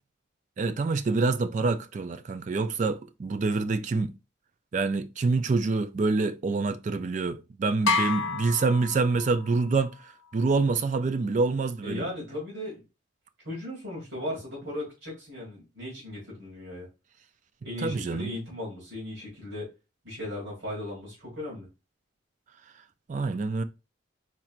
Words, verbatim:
Evet ama işte biraz da para akıtıyorlar kanka. Yoksa bu devirde kim, yani kimin çocuğu böyle olanakları biliyor? Ben benim bilsem bilsem mesela Duru'dan, Duru olmasa haberim bile olmazdı E benim. yani tabii de çocuğun sonuçta varsa da para akıtacaksın yani. Ne için getirdin dünyaya? En iyi Tabii şekilde canım. eğitim alması, en iyi şekilde bir şeylerden faydalanması çok önemli. Aynen öyle.